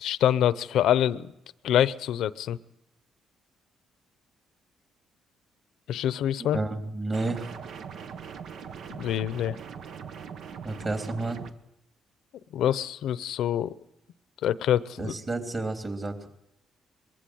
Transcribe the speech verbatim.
Standards für alle gleichzusetzen. Verstehst du, wie ich es meine? Ja, nee. Wie, nee. Erklär's nochmal. Was willst du erklärt? Das letzte, was du gesagt hast.